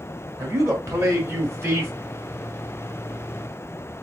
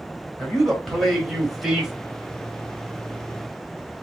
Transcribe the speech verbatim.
Have you the plague, you thief?